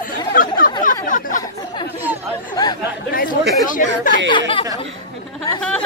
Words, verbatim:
Nice work.